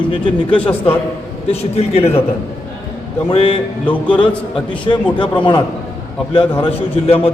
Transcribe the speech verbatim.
योजनेचे निकष असतात ते शिथिल केले जातात। त्यामुळे लवकरच अतिशय मोठ्या प्रमाणात आपल्या धाराशिव जिल्ह्यामध्ये